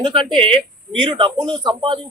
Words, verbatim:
ఎందుకంటే మీరు డబ్బులు సంపాదించ